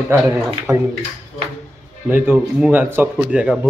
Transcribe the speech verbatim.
बता रहे हैं फाइनली, नहीं तो मुंह हाथ सब फूट जाएगा।